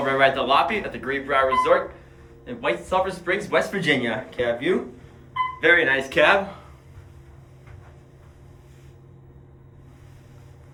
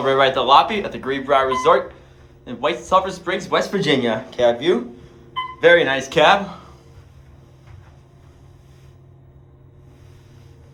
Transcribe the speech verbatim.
Over right to Loppy at the Greenbrier Resort in White Sulphur Springs, West Virginia. Cab view. Very nice cab.